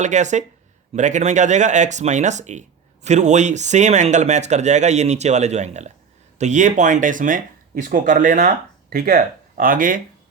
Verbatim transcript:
कैसे, ब्रैकेट में क्या आ जाएगा एक्स माइनस ए, फिर वही सेम एंगल मैच कर जाएगा ये नीचे वाले जो एंगल है। तो ये पॉइंट है इसमें, इसको कर लेना, ठीक है। आगे